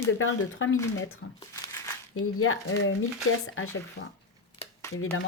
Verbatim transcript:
de perles de trois millimètres. Et il y a euh, mille pièces à chaque fois. Évidemment,